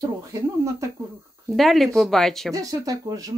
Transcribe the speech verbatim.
трохи, ну на таку. Далі десь, побачимо. Десь отаку ж.